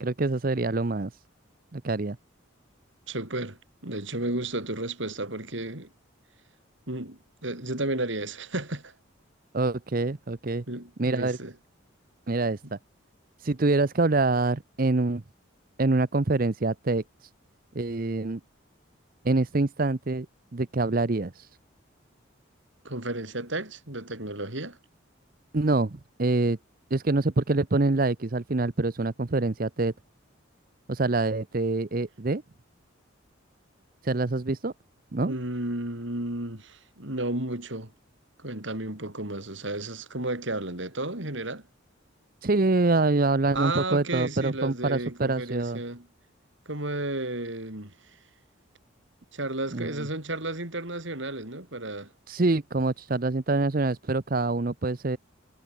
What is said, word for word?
Creo que eso sería lo más, lo que haría. Súper. De hecho, me gustó tu respuesta porque mm, eh, yo también haría eso. Ok, ok. L- Mira, a ver, Listo. mira esta. Si tuvieras que hablar en un, en una conferencia TED, en, en este instante, ¿de qué hablarías? Conferencia Tech de tecnología. No, eh, es que no sé por qué le ponen la X al final, pero es una conferencia TED. O sea, la de T E D. ¿Se las has visto? ¿No? Mm, no mucho. Cuéntame un poco más. O sea, eso es como de que hablan de todo en general. Sí, ahí hablan un Ah, poco de ok, todo, sí, pero como las para de superación. conferencia. Como de charlas, que- esas mm, son charlas internacionales, ¿no? Para... Sí, como charlas internacionales, pero cada uno puede ser.